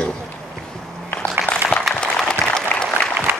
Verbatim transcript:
you.